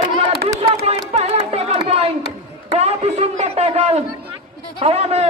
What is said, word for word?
दूसरा पॉइंट, पहला tackle point, बहुत ही सुंदर टैकल हवा में